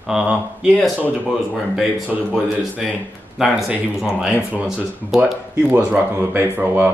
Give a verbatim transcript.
Uh, yeah, Soulja Boy was wearing Bape. Soulja Boy did his thing. Not gonna say he was one of my influences, but he was rocking with Bape for a while.